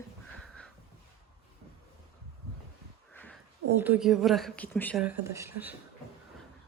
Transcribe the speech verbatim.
Olduğu gibi bırakıp gitmişler arkadaşlar.